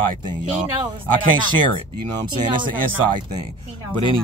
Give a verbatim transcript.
thing, y'all. He knows I can't share it. You know what I'm saying? It's an inside thing. But anyway.